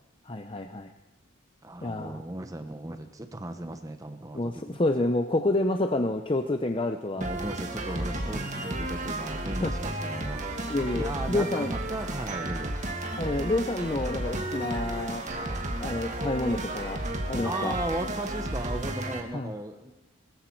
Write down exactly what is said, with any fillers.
はいはいはい。いやああ、もうごめんなさい、もうごめんなさい。ずっと話せますね、多分このー、もうトピック。そそうですね。もうここでまさかの共通点があるとは。もうごめんなさい、ちょっと俺、トーク続けちゃってるから、変なしますけども。いえいえ、いやー、りょうさん、なかなか、はい、どうぞ。あの、りょうさんの、なんか好きな、あの、食べ物とかはありますか？ああ、私ですか。ほんともう、なんか、